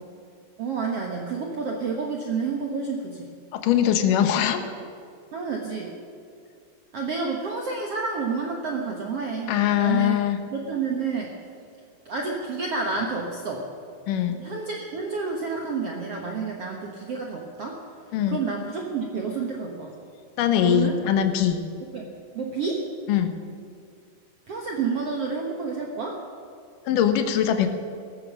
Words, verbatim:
어, 아니야, 아니야. 그것보다 백억이 주는 행복이 훨씬 크지. 아, 돈이 더 중요한 거야? 당연하지. 아, 내가 뭐 평생의 사랑을 못 만났다는 가정하에 나는 아, 그렇다면은 아직 두 개 다 나한테 없어. 응, 현재, 현재로 생각하는 게 아니라 만약에 나한테 두 개가 다 없다? 그럼 응. 나 무조건 백억 선택할 거야. 나는 A. 아, 너는? 난 B. 오케이. 뭐 B? 응. 평생 백만 원으로 행복하게 살 거야? 근데 우리 둘 다 백,